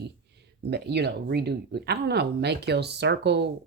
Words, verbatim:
you know, redo, I don't know, make your circle